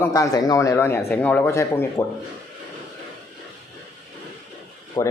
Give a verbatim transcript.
ต้องการแสงเงาเนี่ยเราเนี่ยแสงเงาเราก็ใช้พวกนี้กดกด